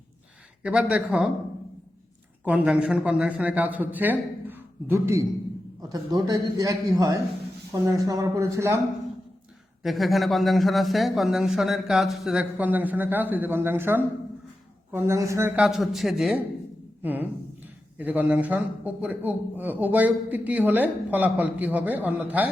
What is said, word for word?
এবার দেখো কনজাংশন কনজাংশনের কাজ হচ্ছে দুটি অর্থাৎ দুটাই যদি একই হয় কনজাংশন আমরা পড়েছিলাম। দেখো এখানে কনজাংশন আছে, কনজাংশনের কাজ হচ্ছে দেখো কনজাংশনের কাজ এই যে কনজাংশন কনজাংশনের কাজ হচ্ছে যে হুম এই যে কনজাংশন উপরে উভয় উক্তিটি হলে ফলাফলটি হবে অন্যথায়